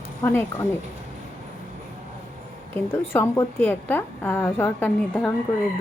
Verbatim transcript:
অনেক অনেক, কিন্তু সম্পত্তি একটা সরকার নির্ধারণ করে